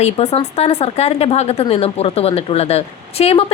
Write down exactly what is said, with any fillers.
ഇപ്പോൾ സംസ്ഥാന സർക്കാരിന്റെ ഭാഗത്തു നിന്നും പുറത്തു വന്നിട്ടുള്ളത്. ക്ഷേമ